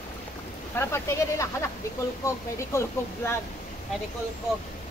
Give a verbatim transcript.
Para pagkaya nila, hala, di kulkog, may di kulkog vlog. Ay, di kulkog.